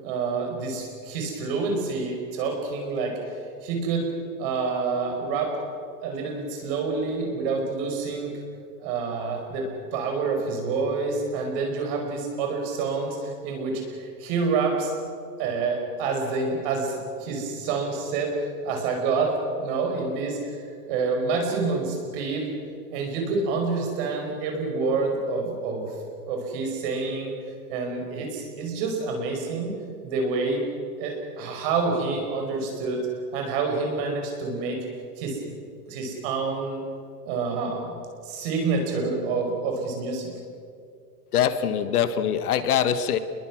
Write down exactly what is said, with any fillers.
uh, this his fluency talking, like he could uh, rap a little bit slowly without losing uh, the power of his voice. And then you have these other songs in which he raps uh, as the as his song said, as a god, no, in this uh, maximum speed, and you could understand every word of, of, of his saying, and it's it's just amazing the way uh, how he understood and how he managed to make his his own uh, signature of, of his music. Definitely, definitely. I gotta say,